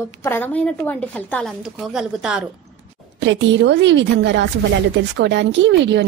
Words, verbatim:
ప్రదమైనటువంటి ఫలితాలు అందుకోగలుగుతారు. ప్రతిరోజు ఈ విధంగా రాశి ఫలాలు తెలుసుకోవడానికి వీడియోని